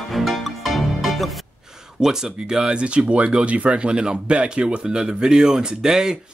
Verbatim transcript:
What's up, you guys? It's your boy Goji Franklin, and I'm back here with another video. And today